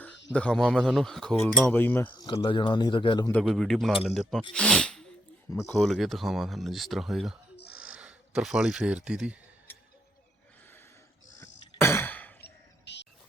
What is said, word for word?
ਦਿਖਾਵਾਂ ਮੈਂ ਤੁਹਾਨੂੰ ਖੋਲਦਾ ਬਈ। ਮੈਂ ਇਕੱਲਾ ਜਾਣਾ ਨਹੀਂ ਤਾਂ ਗੱਲ ਹੁੰਦਾ ਕੋਈ ਵੀਡੀਓ ਬਣਾ ਲੈਂਦੇ ਆਪਾਂ। ਮੈਂ ਖੋਲ ਕੇ ਦਿਖਾਵਾਂ ਤੁਹਾਨੂੰ ਜਿਸ ਤਰ੍ਹਾਂ ਹੋਏਗਾ। ਤਰਫਾਲੀ ਫੇਰਤੀ ਤੀ